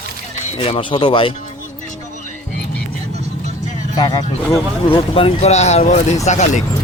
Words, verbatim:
এই আমার ছোট ভাই চাকা রোড বানিং করা আর বড় চাকা লিক